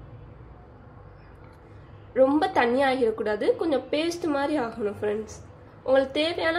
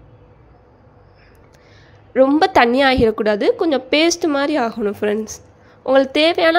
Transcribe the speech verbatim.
ரொம்ப தண்ணியாக ஆகிடக்கூடாது, கொஞ்சம் பேஸ்ட் மாதிரி ஆகணும் ஃப்ரெண்ட்ஸ். உங்களுக்கு தேவையான